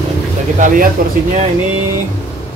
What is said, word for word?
Bisa kita lihat kursinya ini